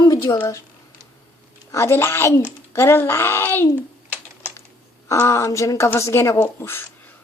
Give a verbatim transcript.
Videolar. Hadi lan. Kırıl lan. Aa, amcanın kafası gene kopmuş.